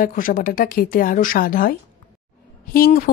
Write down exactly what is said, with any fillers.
খোসা বাটাটা খেতে আরও স্বাদ হয়। হিং